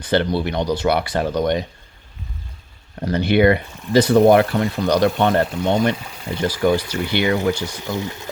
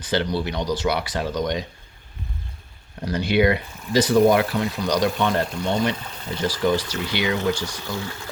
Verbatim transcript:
instead of moving all those rocks out of the way. And then here, this is the water coming from the other pond at the moment. It just goes through here, which is a,